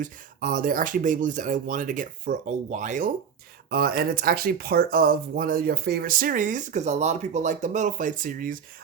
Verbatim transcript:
Uh, they're actually Beyblades that I wanted to get for a while. Uh, and it's actually part of one of your favorite series, because a lot of people like the Metal Fight series.